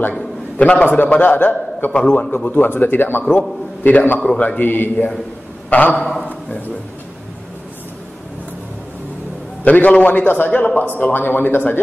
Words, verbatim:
lagi. Kenapa? Sudah pada ada keperluan, kebutuhan, sudah tidak makruh, tidak makruh lagi, ya. Paham? Ya. Tapi kalau wanita saja lepas, kalau hanya wanita saja